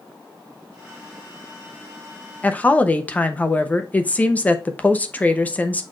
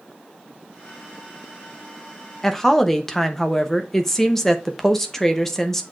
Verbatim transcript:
At holiday time, however, it seems that the post trader sends